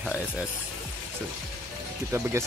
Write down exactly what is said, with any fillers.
H S S. Kita bergeser